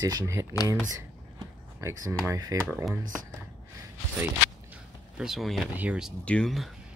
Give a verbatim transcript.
PlayStation hit games, like some of my favorite ones. So yeah, first one we have here is Doom.